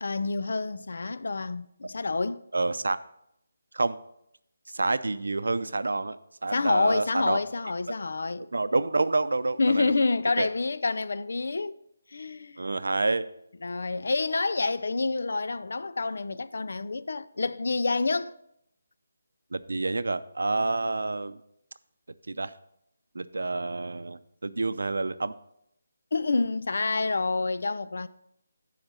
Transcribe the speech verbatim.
À, nhiều hơn xã đoàn, xã đội. Ờ, xã không, xã gì nhiều hơn xã đoàn á? Xã, xã hội, xã, xã hội, xã hội, xã hội. Đúng rồi, đúng, đúng, đúng, đúng, đúng. Câu này biết, câu này mình biết. Ừ, hay. Rồi, y nói vậy tự nhiên lòi ra một đống cái câu này mà chắc câu nào không biết á. Lịch gì dài nhất? Lịch gì dài nhất à? À lịch gì ta? Lịch uh, lịch dương hay là lịch âm? Sai rồi, cho một lần.